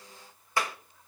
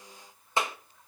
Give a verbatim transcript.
(no speech)